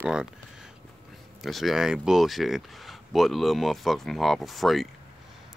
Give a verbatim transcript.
Right. Let's see, I ain't bullshitting. Bought the little motherfucker from Harbor Freight.